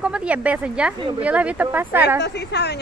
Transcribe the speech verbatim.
¿Cómo diez veces ya? Sí, yo la he visto pasar. Esto sí saben.